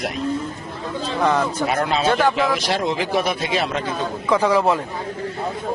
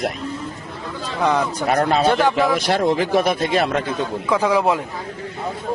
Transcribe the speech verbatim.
আচ্ছা, কারণ আমাদের ব্যবসার অভিজ্ঞতা থেকে আমরা কিন্তু কথাগুলো বলেন।